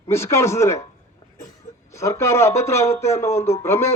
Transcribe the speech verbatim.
miss ಕಳಿಸಿದ್ರೆ ಸರ್ಕಾರ ಅಭದ್ರ ಆಗುತ್ತೆ ಅನ್ನೋ ಒಂದು ಭ್ರಮೆ